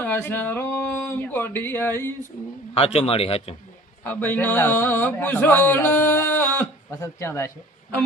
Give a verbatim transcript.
આશારામ ગોડી આવીશું. હાચો માડી હાચો. આ બહેના પૂછો ને.